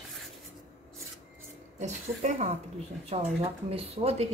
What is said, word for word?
É super rápido, gente. Ó, já começou a derreter.